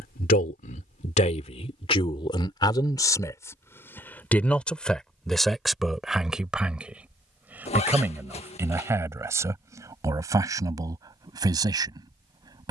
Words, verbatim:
Dalton, Davy, Joule and Adam Smith did not affect this expert hanky-panky, becoming enough in a hairdresser or a fashionable physician,